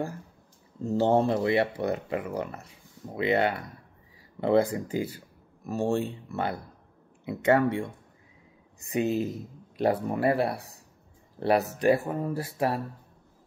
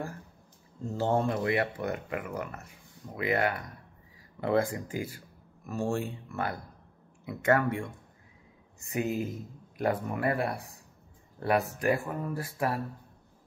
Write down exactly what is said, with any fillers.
no me voy a poder perdonar, me voy a, me voy a sentir muy mal. En cambio, si las monedas las dejo en donde están,